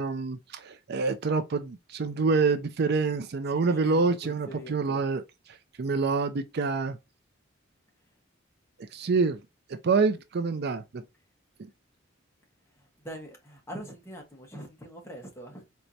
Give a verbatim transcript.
Mhmm, è troppo son due differenze, no, una veloce e una po' più lo più melodica. E sì, e poi com'è andata? Dai, allora senti un attimo, ci sentiamo presto.